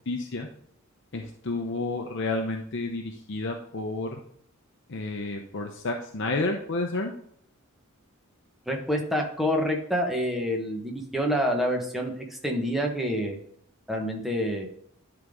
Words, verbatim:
justicia estuvo realmente dirigida por, eh, por Zack Snyder, ¿puede ser? Respuesta correcta. Él dirigió la, la versión extendida que realmente